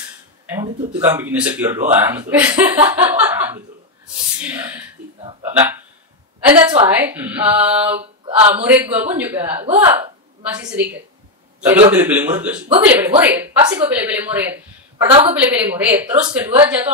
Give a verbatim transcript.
Emang itu tukang bikin insecure doang gitu loh. Orang gitu loh. Nah, nah, and that's why hmm. uh, uh, murid gue pun juga, gue masih sedikit. Tapi lo pilih-pilih murid gak sih? Gue pilih-pilih murid, pasti gue pilih-pilih murid. Pertama gue pilih-pilih murid, terus kedua jatuh